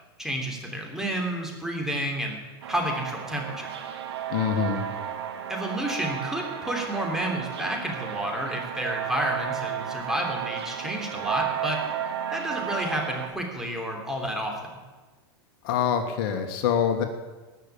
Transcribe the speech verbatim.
changes to their limbs, breathing, and how they control temperature. Mm-hmm. Evolution could push more mammals back into the water if their environments and survival needs changed a lot, but that doesn't really happen quickly or all that often. Okay, so the